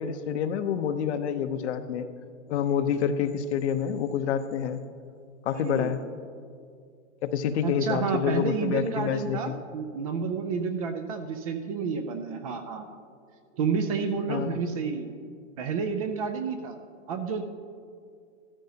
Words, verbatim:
Stadium है वो मोदी वाला ही है गुजरात में। अ, मोदी करके एक स्टेडियम है वो गुजरात में है, काफी बड़ा है कैपेसिटी के अच्छा हिसाब हाँ, से जो लोग पहले उसमें ईडन बैठ के मैच गार्डन था। देखें। नंबर वन ईडन गार्डन था, अब रिसेंटली में ये बना है। हाँ हाँ हाँ, तुम भी सही बोल रहे हो, मैं भी हाँ। सही। पहले ईडन गार्डन ही था। अब जो